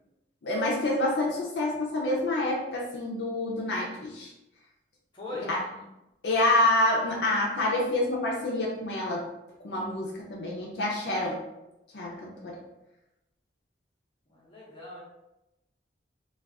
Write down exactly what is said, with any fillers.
É, mas fez bastante sucesso nessa mesma época, assim, do, do Nightwish. E Foi? a, e a, a Thalia fez uma parceria com ela, com uma música também, que é a Sharon, que é a cantora. Ah, legal, hein?